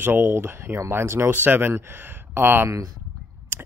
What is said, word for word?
old, you know, mine's an oh seven. Um,